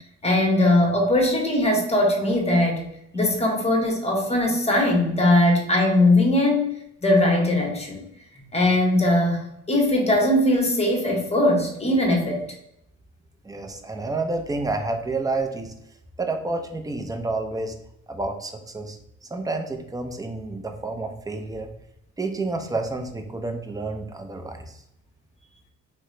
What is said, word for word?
And uh, opportunity has taught me that discomfort is often a sign that I am moving in the right direction. And uh, if it doesn't feel safe at first, even if it Yes, and another thing I have realized is that opportunity isn't always about success. Sometimes it comes in the form of failure, teaching us lessons we couldn't learn otherwise.